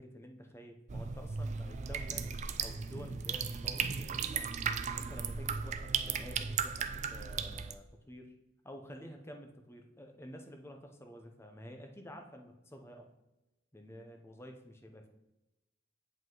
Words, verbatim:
ان انت خايف، ما هو انت اصلا الدوله او الدول اللي هي بتطور انت لما تيجي توقف لما تيجي توقف تطوير او خليها تكمل تطوير، الناس اللي بتقول هتخسر وظيفه ما هي اكيد عارفه ان الاقتصاد هيقف، لان الوظائف مش هيبقى فيه.